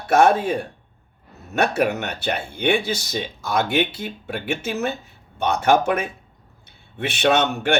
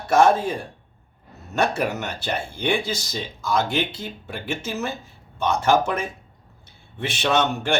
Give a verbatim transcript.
कार्य न करना चाहिए जिससे आगे की प्रगति में बाधा पड़े। विश्राम गृह